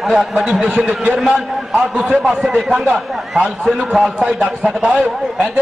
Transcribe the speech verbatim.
Kabaddi federation के chairman और दूसरे पासे देखांगा खालसे नूं खालसा ही डक सकता है।